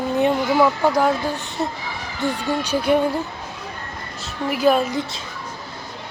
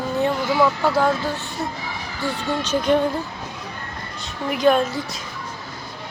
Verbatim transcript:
Anlayamadım, hatta daha doğrusu düzgün çekemedim. Şimdi geldik.